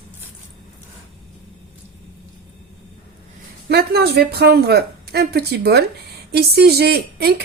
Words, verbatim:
Maintenant, je vais prendre un petit bol. Ici, j'ai une